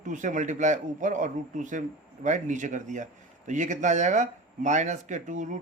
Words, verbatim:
to से multiply ऊपर और रूट टू से डिवाइड नीचे कर दिया, तो ये कितना आ जाएगा माइनस के टू रूट